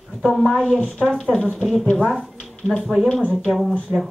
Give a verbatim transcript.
хто має щастя зустріти вас на своєму життєвому шляху.